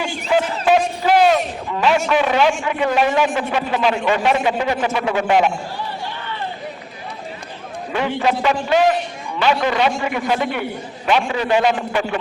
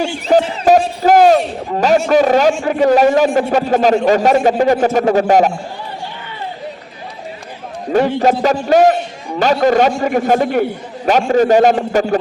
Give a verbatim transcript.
మాకు రాత్రికి లైలా చెప్పట్లు మరి ఒకసారి గట్టిగా చెప్పట్లు కొట్టాలా నీ చెప్పట్లే మాకు రాత్రికి చలికి రాత్రి లైలా చెప్పట్లు